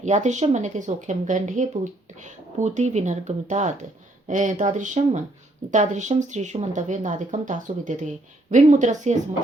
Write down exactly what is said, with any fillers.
यादृशं मन्यते सौख्यं गण्डे पूति विनर्गमतात् तादृशं तादृशं स्त्रीषु मन्तव्यं नादिकं तासु विद्यते। विण्मुद्रस्य